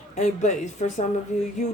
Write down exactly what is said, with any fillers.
And but for some of you, you